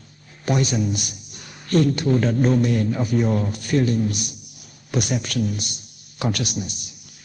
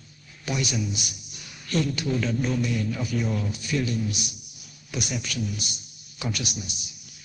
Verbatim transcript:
poisons into the domain of your feelings, perceptions, consciousness.